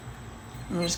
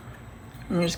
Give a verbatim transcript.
Miss